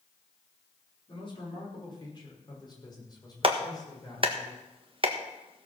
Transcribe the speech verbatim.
The most remarkable feature of this business was precisely that